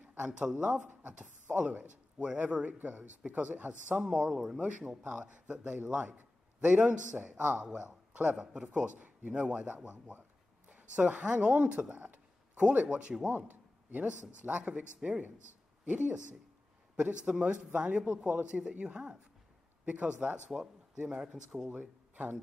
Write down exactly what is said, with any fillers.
and to love and to follow it wherever it goes, because it has some moral or emotional power that they like. They don't say, ah, well, clever, but of course, you know why that won't work. So hang on to that. Call it what you want. Innocence, lack of experience, idiocy. But it's the most valuable quality that you have, because that's what the Americans call the can-do